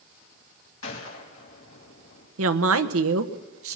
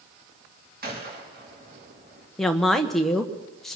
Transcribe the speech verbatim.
You know, mind you,